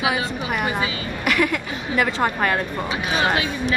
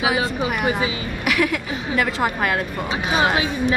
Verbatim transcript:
Tried some paella. Never tried paella before. I can't so. believe you've never